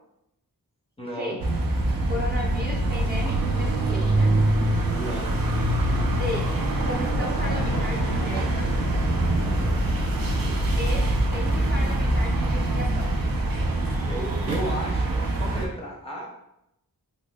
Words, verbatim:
Não. C. Coronavírus pandêmico medication. Não. D. Comissão parlamentar de inquérito. E. Ente parlamentar de investigação. Eu, eu acho. Qual que é a letra A?